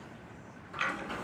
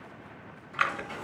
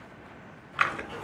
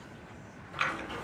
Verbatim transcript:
(no speech)